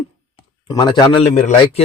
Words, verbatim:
మన ఛానల్ని మీరు లైక్